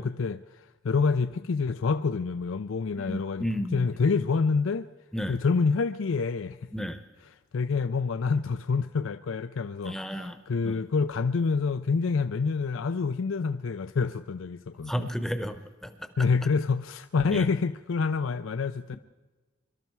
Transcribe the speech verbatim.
그때 여러 가지 패키지가 좋았거든요. 뭐 연봉이나 여러 가지 음. 복지나 되게 좋았는데 네. 그 젊은 혈기에 네. 되게 뭔가 난 더 좋은 데로 갈 거야 이렇게 하면서 아, 그걸 간두면서 굉장히 한 몇 년을 아주 힘든 상태가 되었었던 적이 있었거든요. 아, 그래요? 네, 그래서 만약에 그걸 하나 만회할 수 있다.